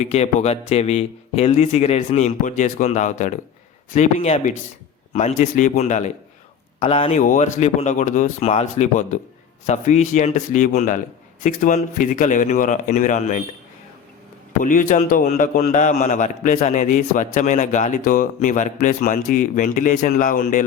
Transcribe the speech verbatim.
ఊరికే పొగచ్చేవి healthy సిగరెట్స్ని import చేసుకొని తాగుతాడు. స్లీపింగ్ హ్యాబిట్స్, మంచి స్లీప్ ఉండాలి. అలా అని ఓవర్ స్లీప్ ఉండకూడదు, స్మాల్ స్లీప్ వద్దు, సఫిషియంట్ స్లీప్ ఉండాలి. సిక్స్త్ వన్ ఫిజికల్ ఎన్విరా ఎన్విరాన్మెంట్ పొల్యూషన్తో ఉండకుండా మన వర్క్ ప్లేస్ అనేది స్వచ్ఛమైన గాలితో, మీ వర్క్ ప్లేస్ మంచి వెంటిలేషన్లా ఉండేలా